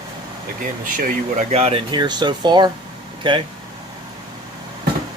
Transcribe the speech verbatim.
Again, to show you what I got in here so far. Okay.